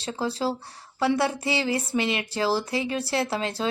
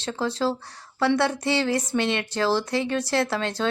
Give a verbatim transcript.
શકો છો. પંદર થી વીસ મિનિટ જેવું થઈ ગયું છે. તમે જોઈ